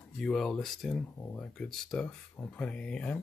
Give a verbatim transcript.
U L listing, all that good stuff, one point eight amp.